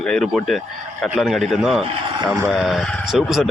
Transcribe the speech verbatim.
கயிறு போட்டு கட்டலான்னு கட்டிட்டு இருந்தோம். நம்ம செவப்பு சட்டை